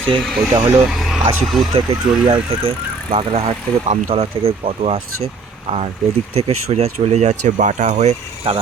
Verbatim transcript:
ওইটা হলো কাশীপুর থেকে, চড়িয়াল থেকে, বাগড়াহাট থেকে, পামতলা থেকে অটো আসছে। আর এদিক থেকে সোজা চলে যাচ্ছে বাটা হয়ে তারা